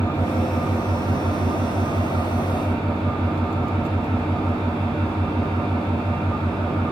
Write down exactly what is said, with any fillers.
(no speech)